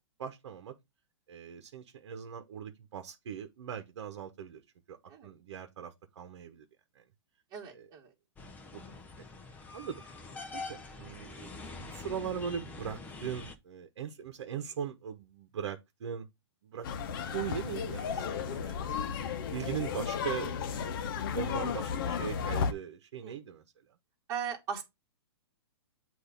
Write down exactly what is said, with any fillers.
Başlamamak, eee, senin için en azından oradaki baskıyı belki de azaltabilir. Çünkü Evet. aklın diğer tarafta kalmayabilir yani, hani. Evet, Eee, evet. o sebeple. Anladım. Peki, bu sıralar böyle bıraktığın, eee, en son mesela en son, ııı, bıraktığın bıraktığın dediğin, eee, ilginin başka konudan bahsetmeye kaydı şey Hı. neydi mesela? Eee, as